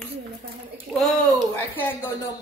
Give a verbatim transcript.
Whoa, I can't go no more.